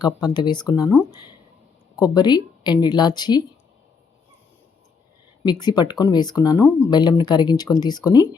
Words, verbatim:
Cup అంత వేసుకున్నాను. కొబ్బరి అండ్ ఇలాచి మిక్సీ పట్టుకొని వేసుకున్నాను. బెల్లంని కరిగించుకొని తీసుకొని